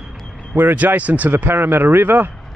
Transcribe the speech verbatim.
We're adjacent to the Parramatta River.